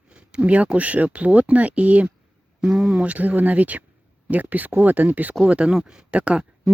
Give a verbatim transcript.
м'якуш плотна і, ну, можливо, навіть як пісковата, не пісковата, ну, така